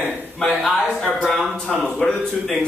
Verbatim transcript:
My eyes are brown tunnels. What are the two things